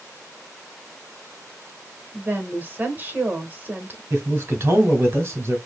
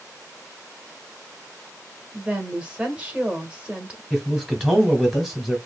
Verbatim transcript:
Then Lucentio sent... If Mousqueton were with us, observed